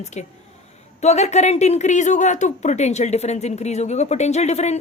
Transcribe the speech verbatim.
के। तो अगर करंट इंक्रीज होगा तो पोटेंशियल डिफरेंस इंक्रीज होगी, अगर पोटेंशियल डिफरेंस